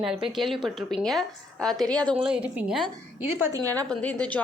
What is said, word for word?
நிறைய பேர் கேள்விப்பட்டிருப்பீங்க, தெரியாதவங்களும் இருப்பீங்க. இது பார்த்திங்கன்னா இப்போ வந்து இந்த